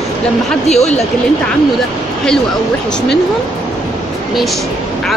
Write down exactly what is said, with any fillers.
لما حد يقول لك اللي انت عامله ده حلو او وحش منهم ماشي